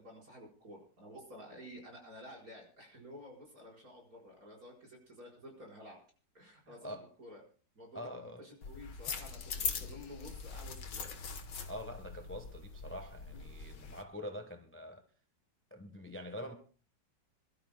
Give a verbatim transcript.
انا صاحب الكوره، انا بص انا اي انا انا لاعب لاعب اللي هو بص انا مش هقعد بره، انا سواء كسبت سواء خسرت انا هلعب. انا صاحب اه الكوره. الموضوع اه ده كان منتشر اه قوي بصراحه، انا كنت بستغله بص اعلى استغلال. اه لا، ده كانت واسطه دي بصراحه، يعني اللي معاه كوره ده كان آه، يعني غالبا